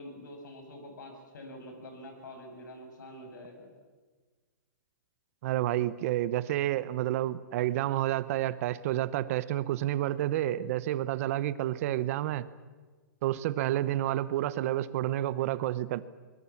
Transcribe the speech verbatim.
दो समोसों को पांच छह लोग मतलब ना खा ले, मेरा नुकसान हो जाएगा। अरे भाई के- जैसे मतलब एग्जाम हो जाता या टेस्ट हो जाता, टेस्ट में कुछ नहीं पढ़ते थे, जैसे ही पता चला कि कल से एग्जाम है तो उससे पहले दिन वाले पूरा सिलेबस पढ़ने का पूरा कोशिश कर